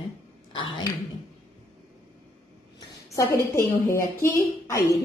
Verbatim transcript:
Né? Ai, só que ele tem o rei aqui, aí ele